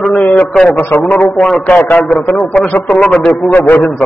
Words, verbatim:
యొక్క ఒక సగుణ రూపం యొక్క ఏకాగ్రతని ఉపనిషత్తుల్లో పెద్ద ఎక్కువగా బోధించారు.